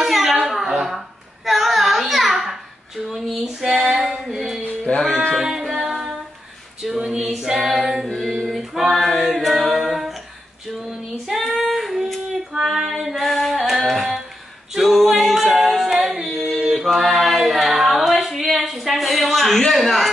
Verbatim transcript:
紧张。好了。玛丽卡，祝你生日快乐，祝你生日快乐，祝你生日快乐，祝薇薇生日快乐。好，薇薇许愿，许三个愿望。许愿啊！